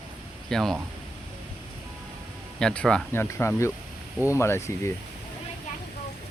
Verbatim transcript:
ပြန်ပါညထရာညထရာမြို့အိုးမှလည်းရှိသေးတယ်